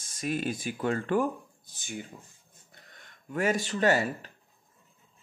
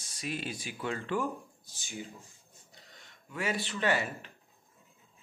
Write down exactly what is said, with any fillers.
C is equal to zero, where student